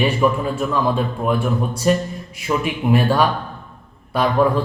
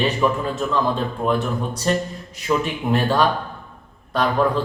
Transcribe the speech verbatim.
দেশ গঠনের জন্য আমাদের প্রয়োজন হচ্ছে সঠিক মেধা, তারপর